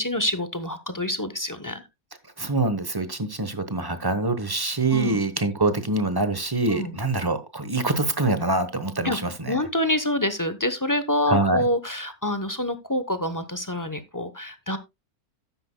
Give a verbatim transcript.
ちの仕事もはかどりそうですよね。そうなんですよ。いちにちの仕事もはかどるうん。し、健康的にもなるし、うん。なんだろう、こういいことつくめだなって思ったりいや、もしますね。ほんとにそうです。で、それがはい。こう、あの、その効果がまたさらにこう、だ